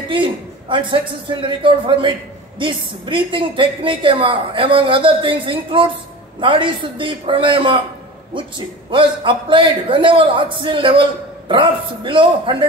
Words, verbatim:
and successfully recovered from it. This breathing technique, among other things, includes Nadi Suddhi Pranayama, which was applied whenever oxygen level drops below one hundred